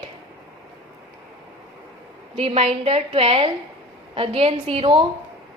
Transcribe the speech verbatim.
Remainder twelve, again zero,